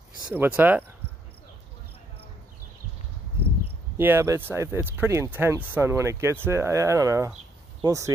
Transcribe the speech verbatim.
So what's that? Yeah, but it's it's pretty intense sun when it gets it. I, I don't know. We'll see.